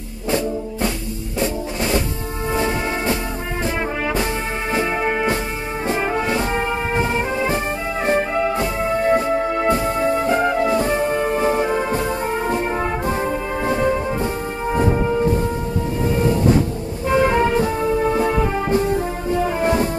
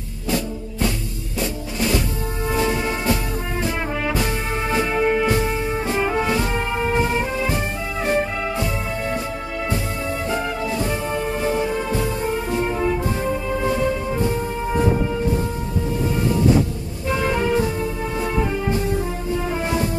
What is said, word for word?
(no speech)